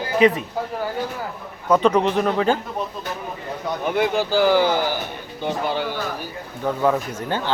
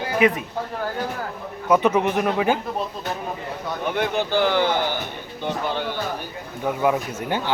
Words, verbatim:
KG কতটুকু ওজন হবে এটা? হবে কত দশ বারো কেজি। দশ বারো কেজি না?